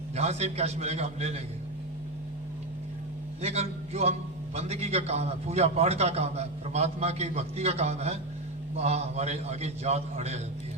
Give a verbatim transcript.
जहां से कैश मिलेगा हम ले लेंगे, लेकिन जो हम बंदगी का काम है, पूजा पाठ का काम है, परमात्मा की भक्ति का काम है, वहाँ हमारे आगे जात अड़े रहती है।